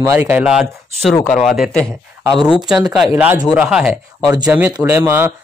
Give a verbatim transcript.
बीमारी का इलाज शुरू करवा देते हैं। अब रूपचंद का इलाज हो रहा है और जमीयत उलेमा